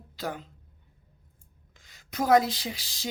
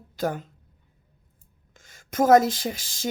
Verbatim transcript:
pour aller chercher